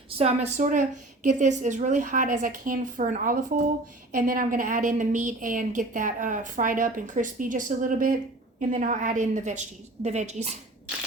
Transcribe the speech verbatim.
So I'm going to sort of get this as really hot as I can for an olive oil. And then I'm going to add in the meat and get that uh, fried up and crispy just a little bit. And then I'll add in the veggies. The veggies.